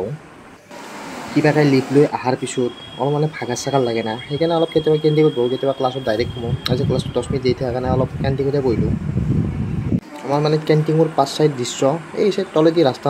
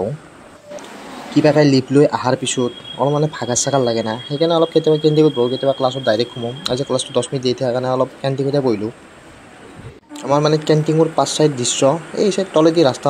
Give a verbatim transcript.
কিবা এটা লিভ লৈ অহাৰ পিছত অলপ মানে ভাগা চাগাৰ লাগে না সেইকাৰণে অলপ কেতিয়াবা কেণ্টিঙত বহোঁ কেতিয়াবা ক্লাছত ডাইৰেক্ট সোমাওঁ আজি ক্লাছটো দহ মিনিট দেৰি থকাৰ কাৰণে অলপ কেণ্টিঙতে বহিলোঁ আমাৰ মানে কেণ্টিঙৰ পাঁচ চাইড দৃশ্য এই চাইড তলেদি ৰাস্তা